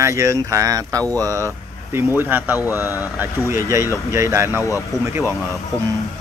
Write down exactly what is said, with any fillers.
dương thà tàu đi muối tha tàu chui dây lục dây đài nâu phun mấy cái bọn phun